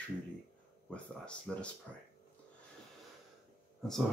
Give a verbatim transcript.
truly with us. Let us pray. And so